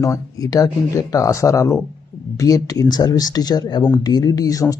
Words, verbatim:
নয়, এটা কিন্তু একটা আশার আলো। বিএড ইন সার্ভিস টিচার এবং ডিএলইডি এই সমস্ত